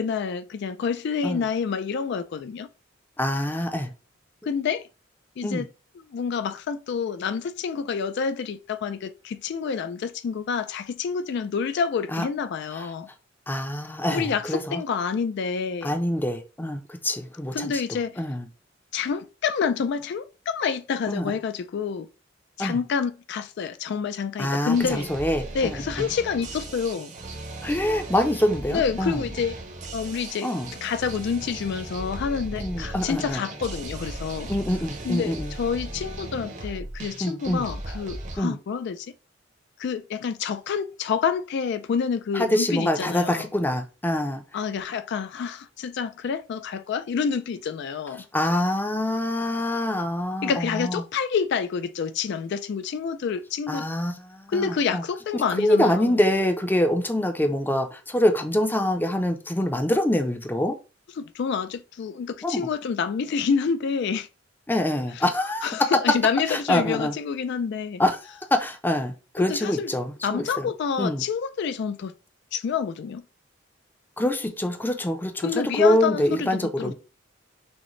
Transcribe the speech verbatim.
그날 그냥 걸스데이 어. 나잇 막 이런 거였거든요. 아 예. 근데 음. 이제 뭔가 막상 또 남자친구가 여자애들이 있다고 하니까 그 친구의 남자친구가 자기 친구들이랑 놀자고 이렇게 아. 했나 봐요. 아 우리 예. 약속된 거 그래서? 아닌데. 아닌데. 어 그치. 그거 못 근데 참지 또. 이제 예. 잠깐만 정말 잠깐만 있다 가자고 해 어. 가지고 어. 잠깐 갔어요. 정말 잠깐 있다. 아 그 근데 장소에? 네 그래서 한 어. 시간 있었어요. 많이 있었는데요? 네. 그리고 어. 이제 어 우리 이제 어. 가자고 눈치 주면서 하는데 음. 가 진짜 어어어. 갔거든요 그래서. 음음음. 근데 음음음. 저희 친구들한테 그 음음. 친구가 그 아 음. 뭐라 그래야 되지? 그 약간 적한 적한테 보내는 그 하듯이 눈빛 뭔가 다다닥 있잖아요. 했구나. 아. 아 이게 하 약간 '아 진짜 그래? 너 갈 거야?' 이런 눈빛 있잖아요. 아. 그러니까 아 그 자기가 어. 쪽팔리다 이거겠죠. 지 남자친구 친구들 친구 근데 아. 그 어. 약속된 거 큰일이 아니잖아요. 아닌데 그게 엄청나게 뭔가 서로의 감정 상하게 하는 부분을 만들었네요 일부러. 그래서 저는 아직도 그러니까 그 어. 친구가 좀 남미세긴 한데 예예. 아니 남미세로 좀 유명한 어어어. 친구긴 한데 예. 그런 근데 친구 사실 있죠. 친구 있어요. 남자보다 음. 친구들이 저는 더 중요하거든요. 그럴 수 있죠. 그렇죠, 그렇죠. 근데 저도 미안하다는 그러는데 소리도 못 들었 일반적으로.